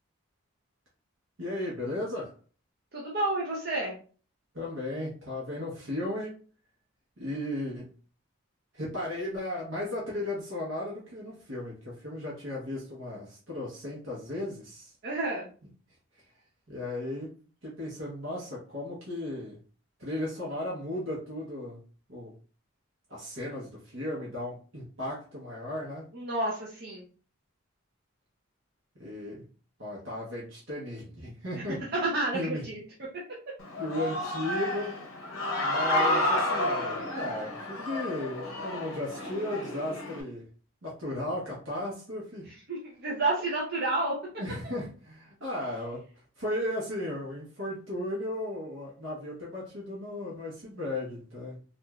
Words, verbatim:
E aí, beleza? Tudo bom, e você? Também, tava vendo um filme e reparei na, mais na trilha sonora do que no filme, porque o filme eu já tinha visto umas trocentas vezes, Aham. e aí fiquei pensando, nossa, como que trilha sonora muda tudo, o, as cenas do filme, dá um impacto maior, né? Nossa, sim. E, bom, eu tava vendo Titanic, Não filme, acredito. filme antigo. Mas, assim, é, filme todo mundo já assistiu, desastre natural, catástrofe. Desastre natural. Ah, foi assim, o infortúnio, o navio ter batido no, no iceberg, tá?